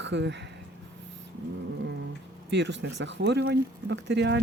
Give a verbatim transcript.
вірусних захворювань бактеріальних.